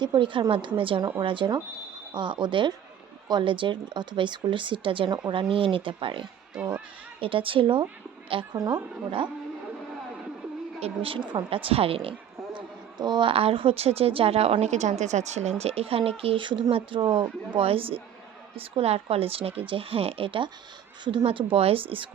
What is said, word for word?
ভর্তি পরীক্ষার মাধ্যমে যেন ওরা যেন ওদের কলেজের অথবা স্কুলের সিটটা যেন ওরা নিয়ে নিতে পারে। তো এটা ছিল, এখনও ওরা এডমিশন ফর্মটা ছাড়েনি। তো আর হচ্ছে যে যারা অনেকে জানতে চাচ্ছিলেন যে এখানে কি শুধুমাত্র বয়েজ স্কুল আর কলেজ নাকি, যে হ্যাঁ এটা শুধুমাত্র বয়েজ স্কুল